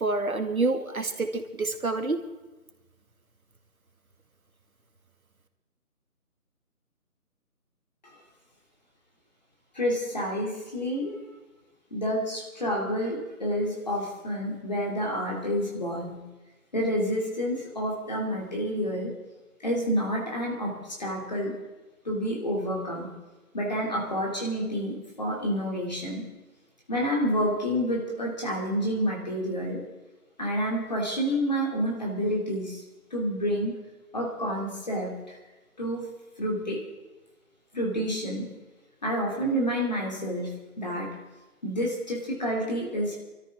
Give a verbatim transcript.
for a new aesthetic discovery. Precisely, the struggle is often where the art is born. The resistance of the material is not an obstacle to be overcome, but an opportunity for innovation. When I'm working with a challenging material and I'm questioning my own abilities to bring a concept to fruition, fruition, I often remind myself that this difficulty is